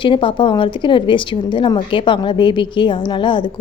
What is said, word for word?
சின்ன பாப்பா வாங்குறதுக்கு இன்னொரு வேஷ்டி வந்து நம்ம கேட்பாங்களா பேபிக்கு, அதனால அதுக்கு